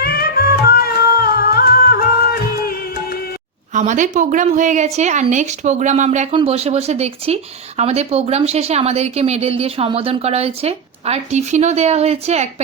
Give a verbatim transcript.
আমাদের প্রোগ্রাম হয়ে গেছে আর নেক্সট প্রোগ্রাম আমরা এখন বসে বসে দেখছি। আমাদের প্রোগ্রাম শেষে আমাদেরকে মেডেল দিয়ে সম্বোধন করা হয়েছে আর টিফিনও দেওয়া হয়েছে এক